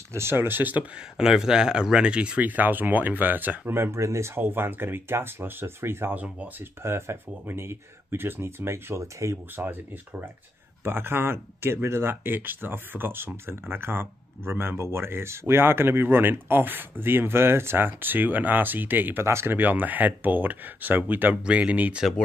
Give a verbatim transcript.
the solar system, and over there a Renogy three thousand watt inverter. Remembering this whole van's going to be gasless, so three thousand watts is perfect for what we need. We just need to make sure the cable sizing is correct. But I can't get rid of that itch that I've forgot something, and I can't remember what it is. We are going to be running off the inverter to an R C D, but that's going to be on the headboard, so we don't really need to worry